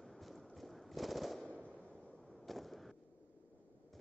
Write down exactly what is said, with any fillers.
(no speech)